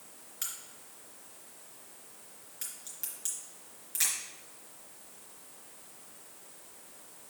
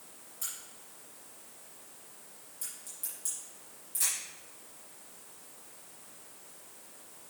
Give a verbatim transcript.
(no speech)